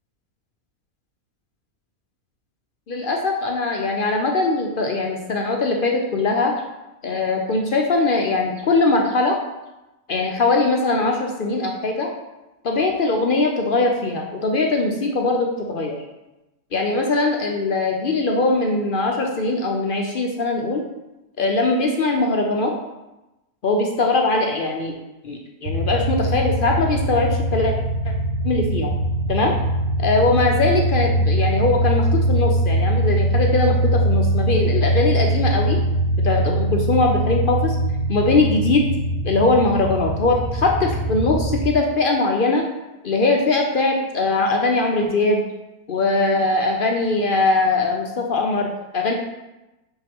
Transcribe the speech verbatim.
للأسف أنا يعني على مدى الت يعني السنوات اللي فاتت كلّها آآ كنت شايفة إن يعني كل مرحلة يعني حوالي مثلًا عشر سنين أو حاجة، طبيعة الأغنية بتتغيّر فيها، وطبيعة الموسيقى برضه بتتغيّر. يعني مثلًا الجيل اللي هو من عشر سنين أو من عشرين سنة نقول، آآ لمّا بيسمع المهرجانات هو بيستغرب على يعني ي يعني ما بيبقاش متخيّل ساعات ما بيستوعبش الكلام اللي فيها تمام، آآ ومع ذلك كانت يعني هو كان محطوط في النُص، يعني عامل زي حاجة كده محطوطة في النُص ما بين الأغاني القديمة أوي بتاعة أم كلثوم وعبد الحليم حافظ، وما بين الجديد اللي هو المهرجانات، هو اتحط في النُص كده في فئة معيّنة اللي هي الفئة بتاعة آآ أغاني عمرو دياب وأغاني مصطفى قمر، أغاني